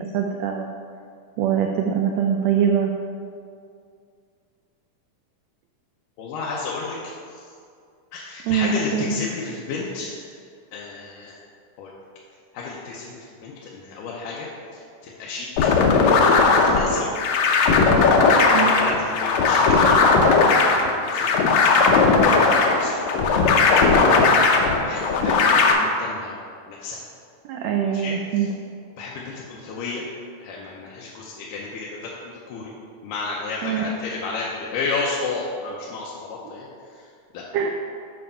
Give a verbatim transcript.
صادقة وتبقى مثلًا طيبة؟ والله عايز أقول لِك إمم، الحاجة اللي قولي. بتجذبني في البنت آآ هاقول لِك، الحاجة اللي بتجذبني في البنت إن أول حاجة تبقى شيك، ابن لذينة، إمم. البنات اللي بيبقوا شيك أوي وفي في في لبسهم وحاجة قدّام قدّام نَفْسها، ماشي، أيوه فهمتك. باحب البنت الأنثوية ه ما ما لهاش جزء جانبي تقدر ذكوري، بمعنى إن هي فجأة إمم. تقلب عليَّ تقول لي: "إيه يا اسطى؟" أنا مش ناقص عبط إيه، لأ.